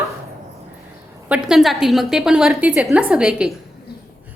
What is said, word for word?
पटकन जातील, मग ते पण वरतीच आहेत ना सगळे केक.